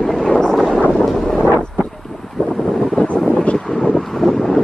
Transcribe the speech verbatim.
(no speech)